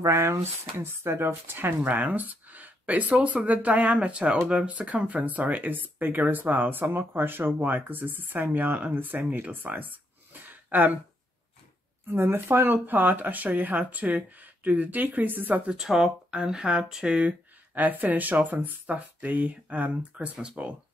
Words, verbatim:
rounds instead of ten rounds, but it's also the diameter, or the circumference, sorry, is bigger as well. So I'm not quite sure why, because it's the same yarn and the same needle size. Um, and then the final part, I show you how to do the decreases at the top and how to uh, finish off and stuff the um, Christmas ball.